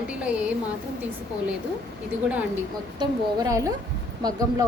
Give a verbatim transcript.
క్వాలిటీలో ఏ మాత్రం తీసిపోలేదు. ఇది కూడా అండి మొత్తం ఓవరాల్ మగ్గం బ్లౌజ్